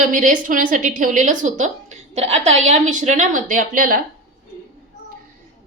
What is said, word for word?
मी rest होण्यासाठी ठेवलेलंच होतं. तर आता या मिश्रणामध्ये आपल्याला